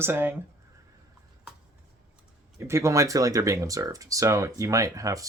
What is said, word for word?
saying? People might feel like they're being observed, so you might have